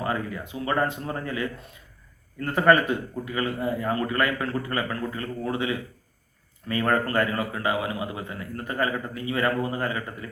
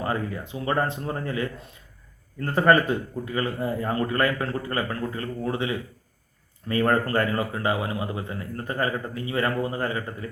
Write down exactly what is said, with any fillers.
അറിയില്ല. Zumba dance എന്ന് പറഞ്ഞാൽ ഇന്നത്തെ കാലത്ത് കുട്ടികൾ, ആൺകുട്ടികളായും പെൺകുട്ടികളായും പെൺകുട്ടികൾക്ക് കൂടുതൽ മെയ് വഴക്കും കാര്യങ്ങളൊക്കെ ഉണ്ടാകാനും, അതുപോലെ തന്നെ ഇന്നത്തെ കാലഘട്ടത്തിൽ, ഇനി വരാൻ പോകുന്ന കാലഘട്ടത്തിൽ